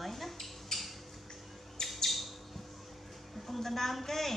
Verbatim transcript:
Nói nè. Cùng tần đam cái